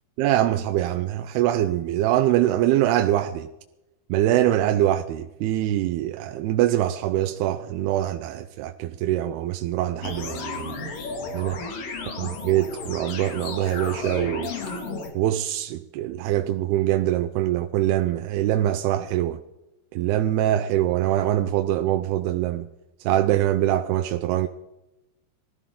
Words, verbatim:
لا يا عم اصحابي يا عم، حاجه لوحدي من البيت، ده انا ملان ملان وانا قاعد لوحدي، ملان وانا قاعد لوحدي في. بنزل مع اصحابي يا اسطى، نقعد عند في على الكافيتيريا، او أو مثلا نروح عند حد من هنا في البيت، نقضيها نقضيها يا باشا و- وبص، الحاجه بتبقى بتكون جامده لما يكون لما يكون لمه، هي اللمه الصراحه حلوه، اللمه حلوه، وانا وانا وأنا بفضل، بفضل اللمه. ساعات بقى كمان بلعب كمان شطرنج.